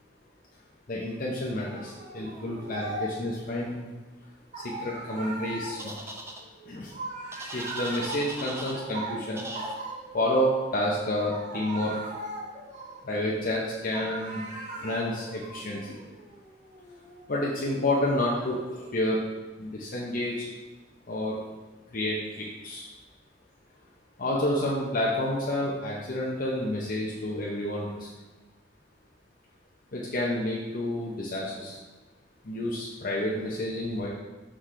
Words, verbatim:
The intention matters. Helpful clarification is fine. Secret commentary is wrong. If the message concerns confusion, follow-up task or teamwork, private chats can enhance efficiency. But it's important not to appear disengaged or create cliques. Also, some platforms have accidental message to everyone risk, which can lead to disasters. Use private messaging wi-